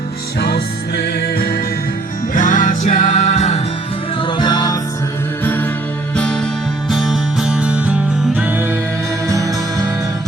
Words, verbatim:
Siostry, bracia, rodacy, my